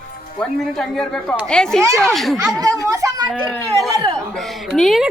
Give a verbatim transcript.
ಒಂದ್ ಮಿನಿಟ್ ಹಂಗೆ ಇರ್ಬೇಕು. ಏ ಸಿಂಚು ನೀನು